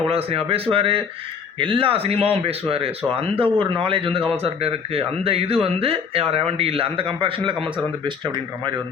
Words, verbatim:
உலக சினிமா பேசுவார், எல்லா சினிமாவும் பேசுவார். ஸோ அந்த ஒரு நாலேஜ் வந்து கமல் சார்கிட்ட இருக்குது. அந்த இது வந்து வேறு வண்டி இல்லை. அந்த கம்பேரிஷனில் கமல் சார் வந்து பெஸ்ட் அப்படின்ற மாதிரி வந்து